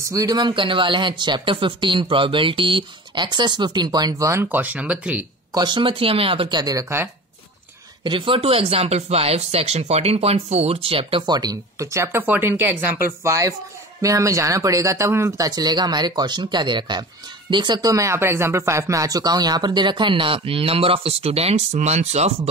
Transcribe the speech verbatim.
इस वीडियो में हम करने वाले हैं chapter fifteen probability exercise fifteen point one question number three. Question number three हमें यहाँ पर क्या दे रखा है, refer to example five section fourteen point four chapter fourteen. तो चैप्टर फोर्टीन के एग्जाम्पल फाइव में हमें जाना पड़ेगा, तब हमें पता चलेगा हमारे क्वेश्चन क्या दे रखा है। देख सकते हो मैं यहाँ पर एग्जाम्पल फाइव में आ चुका हूँ। यहाँ पर दे रखा है number of students, months of